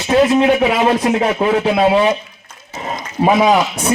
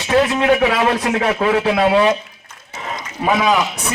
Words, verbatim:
Stage మీదకు రావాల్సిందిగా కోరుతున్నాము. మన